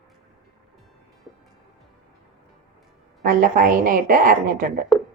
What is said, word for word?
നല്ല ഫൈനായിട്ട് അരിഞ്ഞിട്ടുണ്ട്.